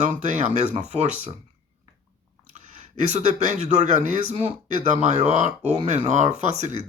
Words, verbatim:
não tem a mesma força? Isso depende do organismo e da maior ou menor facilidade